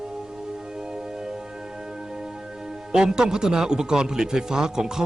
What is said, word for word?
โอมต้องพัฒนาอุปกรณ์ผลิตไฟฟ้าของเขา